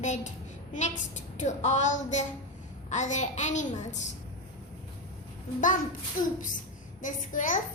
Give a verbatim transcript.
bed next to all the other animals. Bump! Oops! The squirrel